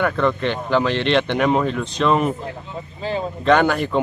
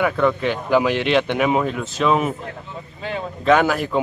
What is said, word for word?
Creo que la mayoría tenemos ilusión, ganas y